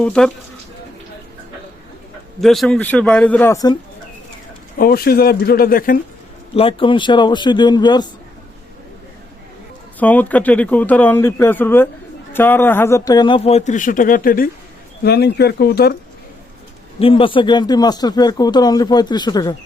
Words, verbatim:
কবুতর দেশ এবং দেশের বাইরে যারা আছেন অবশ্যই যারা ভিডিওটা দেখেন লাইক কমেন্ট শেয়ার অবশ্যই দেবেন ভিউয়ার্স। চমৎকার টেডি কবুতর অনলি প্রাইস পড়বে চার হাজার টাকা না পঁয়ত্রিশশো টাকা টেডি রানিং পেয়ার কবুতর ডিম বাচ্চা গ্যারান্টি মাস্টার পেয়ার কবুতর অনলি পঁয়ত্রিশশো টাকা।